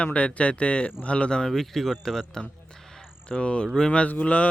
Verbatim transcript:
আমরা এর চাইতে ভালো দামে বিক্রি করতে পারতাম। তো রুই মাছগুলো